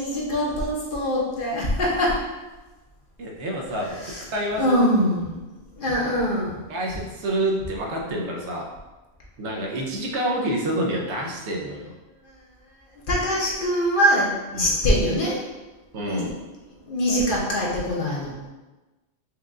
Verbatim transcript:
いちじかん経つとっていやでもさ、会話する、うんうんうん、外出するって分かってるからさ、なんかいちじかんおきにするのには出してんのよ。高橋くんは知ってるよね、うん、にじかん帰ってこないの。